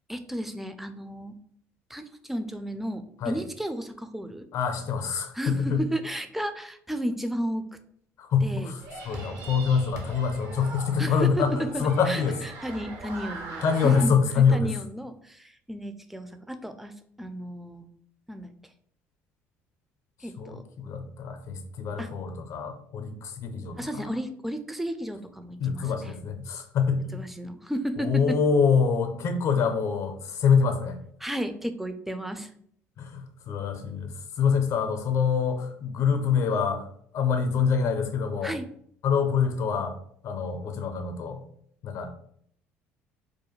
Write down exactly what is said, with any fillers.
えっとですね、あの、谷町よん丁目の はい。エヌエイチケー 大阪ホール ああ、知ってます。が多分一番多くて、すごいな。東京の人が谷町をちょっと来てくれるのが素晴らしいです。谷、谷音の 谷オンです。そうです。谷オンです。谷音の エヌエイチケー 大阪。あと、あ、そあの、なんだっけ。えっと、小規模だったらフェスティバルあ、ホールとか、オリックス劇場あ、そうですね。オとか、リ、オリックス劇場とかも行き四つますね。橋ですね。はい。四つ橋の。おー、結構じゃあもう攻めてますね。はい、結構行ってます。素晴らしいです。すみません。ちょっとあの、そのグループ名はあんまり存じ上げないですけども、はい。ハロープロジェクトは、あの、もちろんわかるのと、なんか